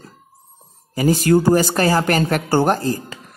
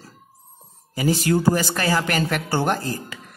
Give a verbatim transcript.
यानी सी you to S का यहाँ पे n फैक्टर होगा एट।